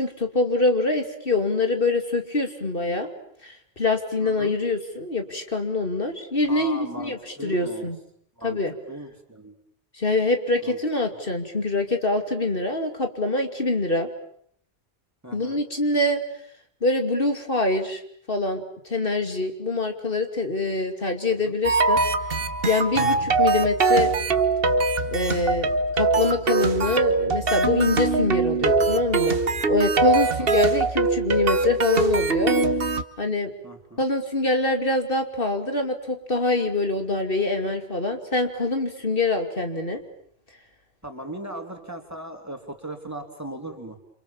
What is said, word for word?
topa vura vura eskiyor. Onları böyle söküyorsun bayağı. Plastiğinden ayırıyorsun. Yapışkanlı onlar. Yerine yenisini yapıştırıyorsun. Tabii. Şey, hep raketi mi atacaksın? Çünkü raket altı bin lira ama kaplama iki bin lira. Bunun içinde böyle Blue Fire falan, Tenerji bu markaları te e, tercih edebilirsin. Yani bir buçuk milimetre e, kaplama kalınlığı, mesela bu ince sünger oluyor, tamam mı? E, kalın süngerde iki buçuk milimetre falan oluyor. Hani kalın süngerler biraz daha pahalıdır ama top daha iyi, böyle o darbeyi emer falan. Sen kalın bir sünger al kendine. Tamam, yine alırken sana e, fotoğrafını atsam olur mu?